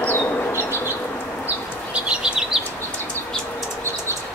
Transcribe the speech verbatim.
(no speech)